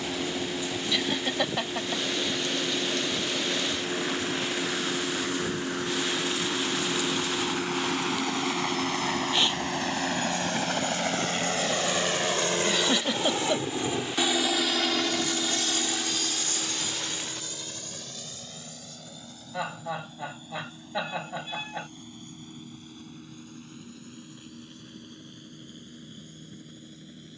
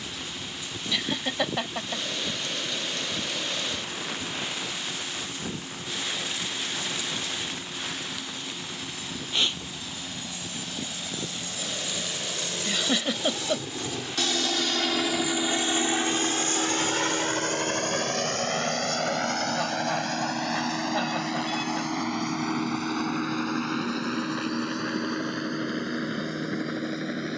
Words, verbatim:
(no speech)